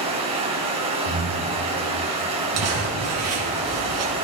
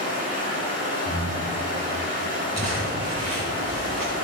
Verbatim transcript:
(no speech)